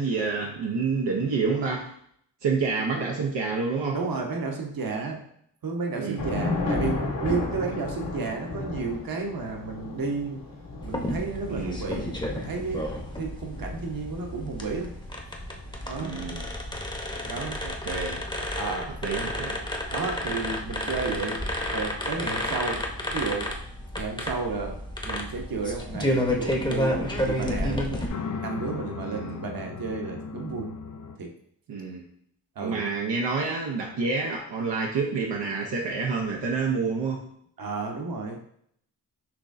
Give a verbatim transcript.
gì à, định, định gì đúng không ta? Sơn Trà, bán đảo Sơn Trà luôn đúng không? Đúng rồi, bán đảo Sơn Trà, hướng bán đảo Sơn Trà. Tại vì đi tới bán đảo Sơn Trà nó có nhiều cái mà mình đi mình thấy rất là hùng vĩ, mình thấy cái khung cảnh thiên nhiên của nó cũng hùng vĩ lắm. Đó. Đó. À, thì đó thì mình chơi vậy. Rồi cái ngày hôm sau, ví dụ ngày hôm sau là mình sẽ chừa ra một ngày. Do another take of that and try to make it. Năm đứa mình mà lên Bà Nà chơi là đúng vui. Thiệt. Ừ. Ừ. Mà nghe nói á, đặt vé online trước đi Bà Nà sẽ rẻ hơn là tới đó mua đúng không? À đúng rồi.